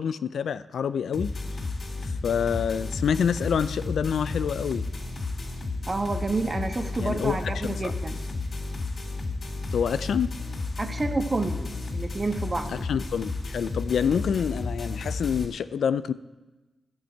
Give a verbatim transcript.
مش متابع عربي قوي، فسمعت الناس قالوا عن شقه ده ان هو حلو قوي. اه هو جميل، انا شفته يعني برضو هو عجبني اكشن صح؟ جدا. هو اكشن اكشن وكوميدي الاثنين في بعض. اكشن كوميدي حلو. طب يعني ممكن انا يعني حاسس ان شقه ده ممكن